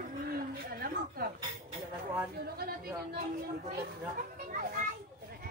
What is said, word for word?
Hmm, alam mo ka. Tulungan natin yung namin.